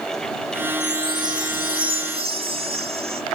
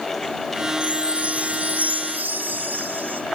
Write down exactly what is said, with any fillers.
(no speech)